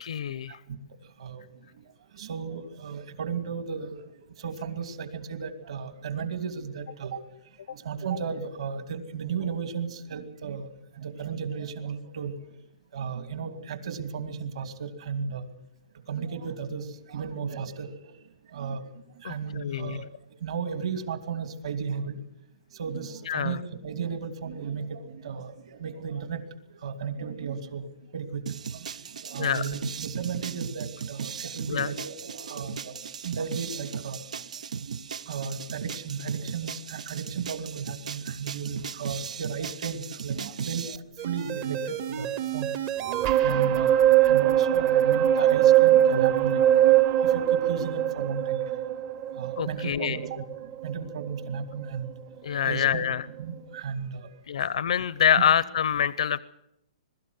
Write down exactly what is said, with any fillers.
Okay. Um, so, uh, according to the so from this, I can say that uh, advantages is that uh, smartphones are uh, the, the new innovations help uh, the current generation to uh, you know access information faster and uh, to communicate with others even more faster. Uh, and uh, Okay. Now every smartphone is five G enabled. So this five G, Yeah. five G enabled phone will make it uh, make the internet uh, connectivity also very quick. Uh, Yeah. the disadvantage is that uh, it will be Yeah. like uh, indirectly like uh, uh, addiction, addiction, addiction problem will happen, and you will uh, your eyes strain like they'll fully be addicted to the phone, and uh, and also I mean the eye strain can happen like if you keep using it for long time. Uh, mental problems, Okay. like, mental problems can happen, and Yeah. eye Yeah. strain can Yeah. happen, and uh, Yeah. I mean, there are some mental